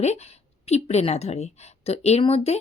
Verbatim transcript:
করে পিঁপড়ে না ধরে। তো এর মধ্যে